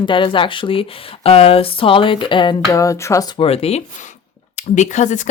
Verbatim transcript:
that is actually uh, solid and uh, trustworthy, because it's